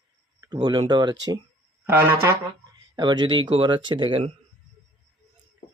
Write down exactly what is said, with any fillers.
ভলিউমটা বাড়াচ্ছি। এবার যদি ইকো বাড়াচ্ছি দেখেন